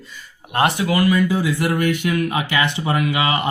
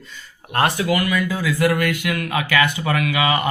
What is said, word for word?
last government reservation ఆ caste పరంగా